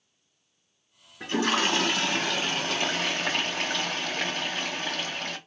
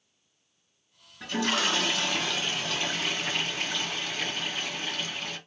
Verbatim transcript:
(no speech)